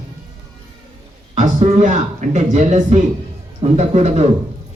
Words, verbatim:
అసూయ అంటే జెలసీ ఉండకూడదు.